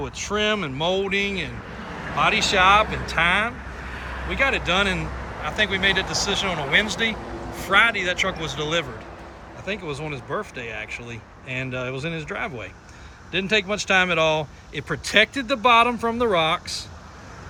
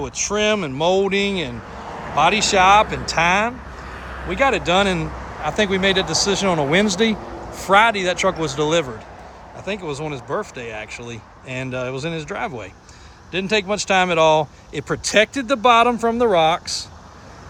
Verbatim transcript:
with trim and molding and body shop and time. We got it done, and I think we made a decision on a Wednesday. Friday, that truck was delivered. I think it was on his birthday, actually, and uh, it was in his driveway. Didn't take much time at all. It protected the bottom from the rocks.